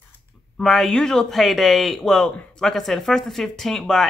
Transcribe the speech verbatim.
my usual payday, well, like I said, the first and fifteenth, but I